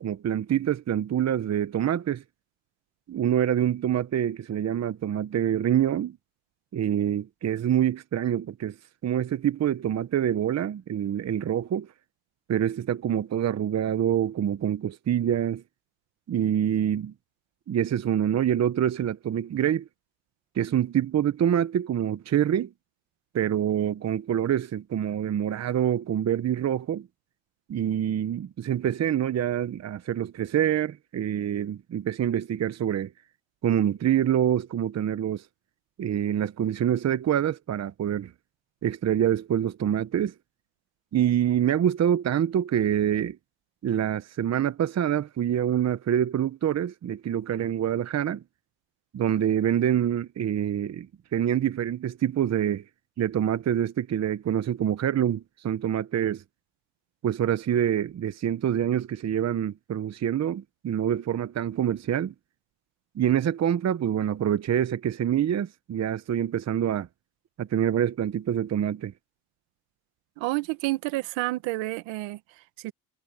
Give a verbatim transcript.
como plantitas, plantulas de tomates. Uno era de un tomate que se le llama tomate riñón, eh, que es muy extraño porque es como este tipo de tomate de bola, el, el rojo, pero este está como todo arrugado, como con costillas, y, y ese es uno, ¿no? Y el otro es el Atomic Grape, que es un tipo de tomate como cherry, pero con colores como de morado, con verde y rojo. Y pues empecé, ¿no? Ya a hacerlos crecer, eh, empecé a investigar sobre cómo nutrirlos, cómo tenerlos eh, en las condiciones adecuadas para poder extraer ya después los tomates. Y me ha gustado tanto que la semana pasada fui a una feria de productores de aquí local en Guadalajara, donde venden, eh, tenían diferentes tipos de, de tomates de este que le conocen como heirloom. Son tomates, pues ahora sí, de, de cientos de años que se llevan produciendo, no de forma tan comercial. Y en esa compra, pues bueno, aproveché, saqué semillas, ya estoy empezando a, a tener varias plantitas de tomate. Oye, qué interesante, ve, eh, si